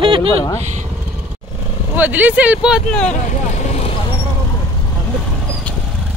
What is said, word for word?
వదిలేసి వెళ్ళిపోతున్నారు.